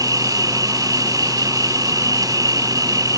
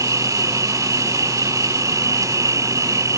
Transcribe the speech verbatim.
(no speech)